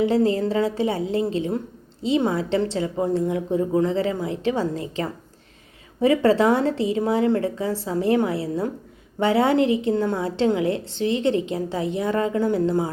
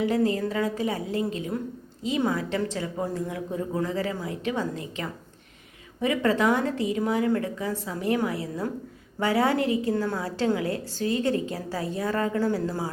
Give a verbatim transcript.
നിങ്ങളുടെ നിയന്ത്രണത്തിലല്ലെങ്കിലും ഈ മാറ്റം ചിലപ്പോൾ നിങ്ങൾക്കൊരു ഗുണകരമായിട്ട് വന്നേക്കാം. ഒരു പ്രധാന തീരുമാനമെടുക്കാൻ സമയമായെന്നും വരാനിരിക്കുന്ന മാറ്റങ്ങളെ സ്വീകരിക്കാൻ തയ്യാറാകണമെന്നുമാണ്